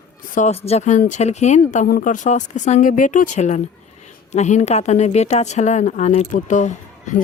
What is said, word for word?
साउस जखन छलखिन तऽ हुनकर साउसके संगे बेटो छलनि आ हिनका तऽ नहि बेटा छलनि आ नहि पुतोह।